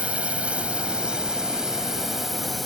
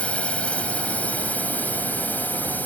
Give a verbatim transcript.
(no speech)